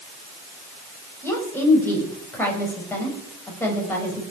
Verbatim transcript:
"Yes, indeed," cried Missus Bennet, offended by his